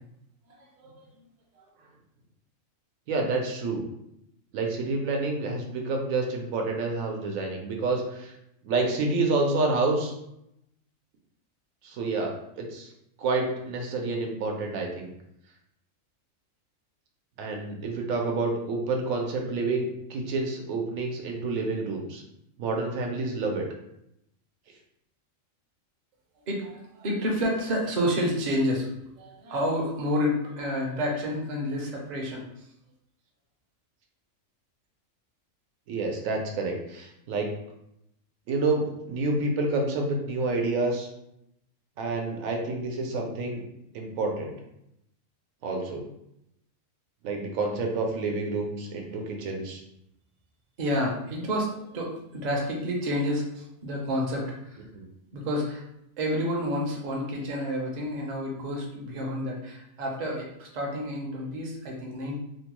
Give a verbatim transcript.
Yeah, that's true. Like city planning has become just important as house designing because like city is also our house. So yeah, it's quite necessary and important, I think. And if we talk about open concept living, kitchens openings into living rooms, modern families love it. It it reflects the social changes, how more in- uh, interaction and less separation. Yes, that's correct. Like, you know, new people comes up with new ideas, and I think this is something important also. Like the concept of living rooms into kitchens. Yeah, it was to drastically changes the concept Mhm. because everyone wants one kitchen and everything, and now it goes to beyond that. After starting in twenties, I think